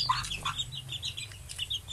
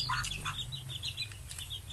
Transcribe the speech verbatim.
(no speech)